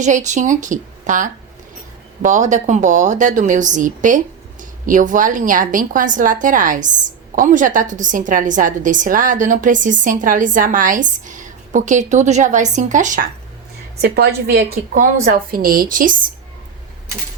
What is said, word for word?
jeitinho aqui, tá? Borda com borda do meu zíper. E eu vou alinhar bem com as laterais. Como já tá tudo centralizado desse lado, eu não preciso centralizar mais, porque tudo já vai se encaixar. Você pode vir aqui com os alfinetes